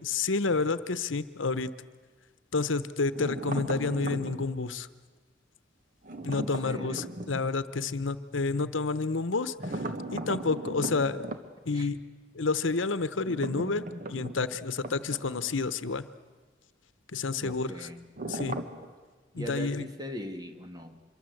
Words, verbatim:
Sí, la verdad que sí, ahorita. Entonces te, te recomendaría no ir en ningún bus, no tomar bus. La verdad que sí, no, eh, no tomar ningún bus y tampoco, o sea, y lo sería lo mejor ir en Uber y en taxi, o sea, taxis conocidos igual, que sean Ok. seguros. Sí. ¿Y De allá ahí, existe Didi o no?